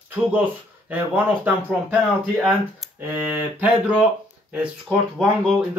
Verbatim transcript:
two goals, uh, one of them from penalty, and uh, Pedro uh, scored one goal in the